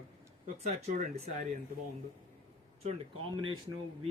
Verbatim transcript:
ఒకసారి చూడండి శారీ ఎంత బాగుందో చూడండి కాంబినేషను